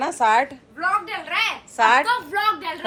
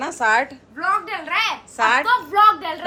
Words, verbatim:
ना साठ व्लॉग डल रहा है साठ व्लॉग डल रहा है।